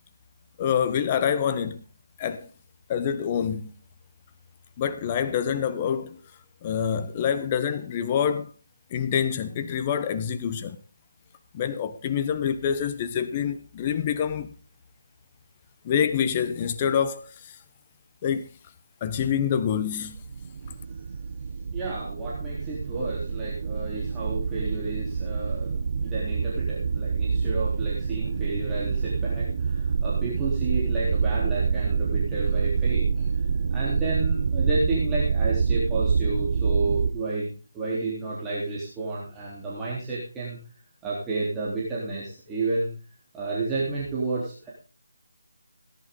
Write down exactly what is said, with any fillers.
uh, will arrive on it at, as its own. But life doesn't about uh, life doesn't reward intention; it reward execution. When optimism replaces discipline, dream become vague wishes instead of like achieving the goals. Yeah, what makes it worse like uh, is how failure is uh, then interpreted. Like instead of like seeing failure as a setback, uh, people see it like a bad luck and betrayal by fate, and then then think like I stay positive, so why why did not life respond? And the mindset can uh, create the bitterness, even uh, resentment towards